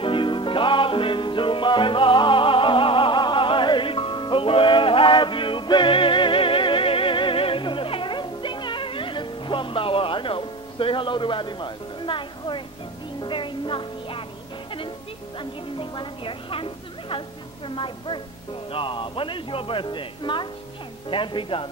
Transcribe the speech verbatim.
You've come into my life. Where have you been? Paris Singer. Edith Krumbauer, I know. Say hello to Addie Meisner. My Horace is being very naughty, Addie, and insists on giving me one of your handsome houses for my birthday. Ah, when is your birthday? March tenth. Can't be done.